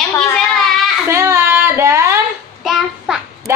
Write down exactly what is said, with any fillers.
Sela dan Dava.